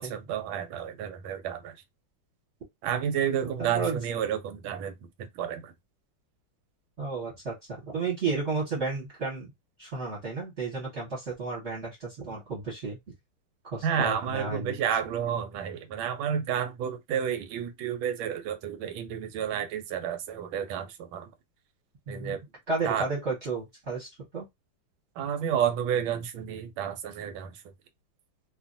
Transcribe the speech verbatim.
আছেন তো হয় না, ওইটা ওদের গান আসে। আমি যে এরকম গান তারপর শুনি হচ্ছে ওইরকম গানের মধ্যে পড়ে না। ও আচ্ছা আচ্ছা, তুমি কি এরকম হচ্ছে ব্যান্ড গান শোনো না তাই না? তো এই জন্য ক্যাম্পাসে তোমার ব্যান্ড আসতেছে, তোমার খুব বেশি খোঁজ হ্যাঁ, খবর আমার নেওয়া খুব হয়নি বেশি বুঝছো? আগ্রহ নাই, মানে আমার গান বলতে ওই ইউটিউবে যে যতগুলো ইন্ডিভিজুয়াল আর্টিস্ট যারা আছে ওদের গান শোনা হয়। এই যে কাদের তা কাদের কয়েকটু সাজেস্ট করতো? আমি অর্ণবের গান শুনি, তাহসানের গান শুনি।